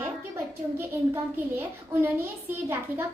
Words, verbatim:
के बच्चों के इनकम के लिए उन्होंने सीड राखी का